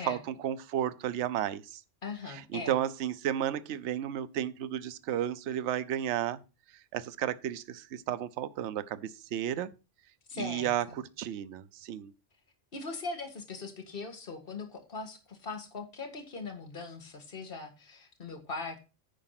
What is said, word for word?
É. falta um conforto ali a mais. Aham, Então, é. assim, semana que vem o meu templo do descanso, ele vai ganhar essas características que estavam faltando, a cabeceira e a Certo. cortina, sim. E você é dessas pessoas porque eu sou, quando eu co quaço faço qualquer pequena mudança, seja no meu quarto